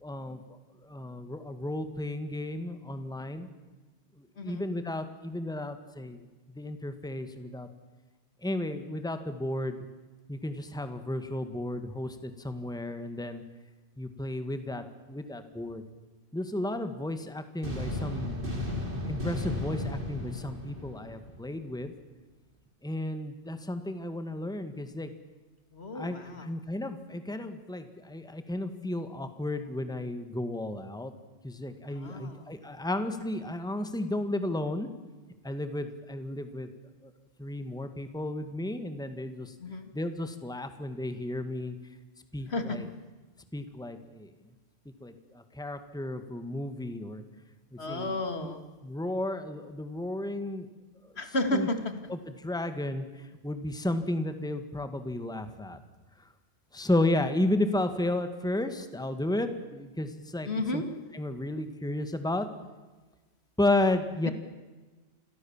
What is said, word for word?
uh, uh, ro- a role-playing game online, Mm-hmm. even without even without say the interface, or without anyway without the board. You can just have a virtual board, host it somewhere, and then you play with that with that board. There's a lot of voice acting by some impressive voice acting by some people I have played with, and that's something I want to learn, because like Oh, I wow. I'm kind of I kind of like I, I kind of feel awkward when I go all out, because like I, Oh. I, I, I honestly I honestly don't live alone. I live with I live with uh, three more people with me, and then they just they'll just laugh when they hear me speak like Mm-hmm. speak like a speak like a character of a movie, or we say Oh. roar the roaring screech of a dragon would be something that they'll probably laugh at. So yeah, even if I'll fail at first, I'll do it, because it's like it's something Mm-hmm. I'm really curious about. But yeah,